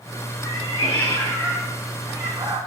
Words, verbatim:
(no speech)